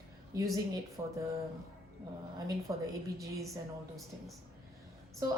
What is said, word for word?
using it for the uh, I mean for the A B Gs and all those things. So